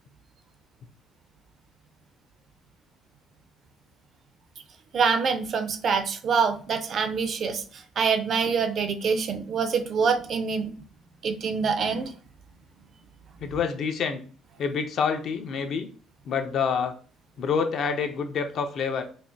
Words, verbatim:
Ramen from scratch. Wow, that's ambitious. I admire your dedication. Was it worth in it, it in the end? It was decent, a bit salty maybe, but the broth had a good depth of flavor.